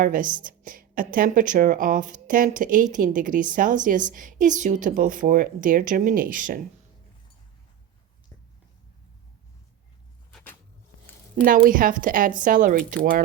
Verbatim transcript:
harvest. A temperature of ten to eighteen degrees Celsius is suitable for their germination. Now we have to add celery to our